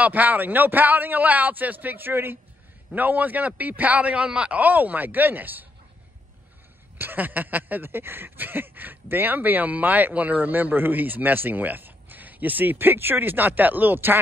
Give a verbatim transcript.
Oh, pouting. No pouting allowed, says Pig Trudy. No one's going to be pouting on my... Oh, my goodness. Bam Bam might want to remember who he's messing with. You see, Pig Trudy's not that little tiny...